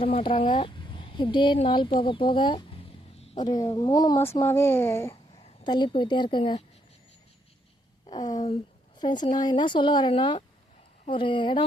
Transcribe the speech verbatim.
மாட்டுறாங்க. இப்படியே நாள் போக போக ஒரு மூணு மாதமாகவே தள்ளி போயிட்டே இருக்குங்க. ஃப்ரெண்ட்ஸ், நான் என்ன சொல்ல வரேன்னா, ஒரு இடம்